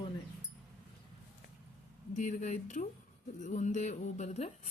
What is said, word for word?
ದೀರ್ಘ ಇದ್ರೂ ಒಂದೇ ಓ ಬರೆದ್ರೆ